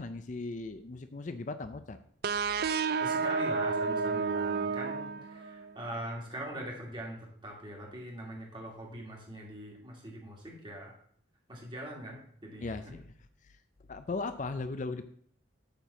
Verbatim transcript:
ngisi musik-musik di Batam, Kocak? Sekali lah, kan uh, sekarang udah ada kerjaan tetap ya, tapi namanya kalau hobi masihnya di masih di musik ya masih jalan kan, jadi. Iya sih. Bawa apa lagu-lagu di